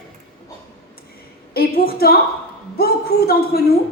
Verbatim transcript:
Et pourtant, beaucoup d'entre nous